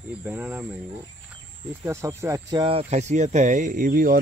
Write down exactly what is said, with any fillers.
ये banana mango, इसका सबसे अच्छा खासियत है ये भी और